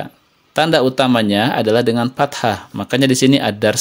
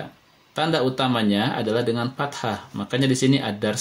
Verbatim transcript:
Tanda utamanya adalah dengan fathah. Makanya di sini ad-dars